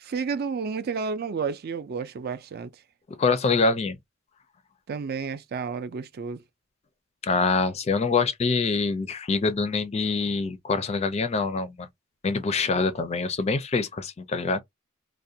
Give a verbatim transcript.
Fígado, muita galera não gosta, e eu gosto bastante. O coração de galinha. Também acho da hora, gostoso. Ah, sim, eu não gosto de fígado nem de coração de galinha, não, não, mano. Nem de buchada também. Eu sou bem fresco assim, tá ligado?